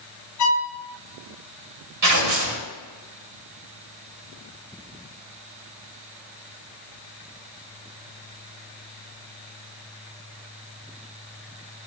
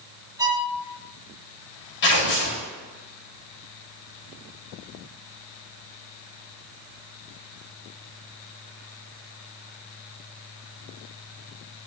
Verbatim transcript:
(no speech)